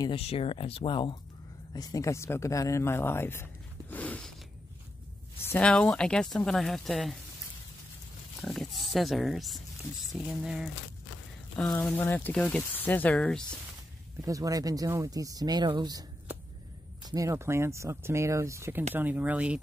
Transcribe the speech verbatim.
this year as well. I think I spoke about it in my live. So I guess I'm gonna have to go get scissors. You can see in there. Um, I'm gonna have to go get scissors because what I've been doing with these tomatoes, tomato plants, look, tomatoes, chickens don't even really eat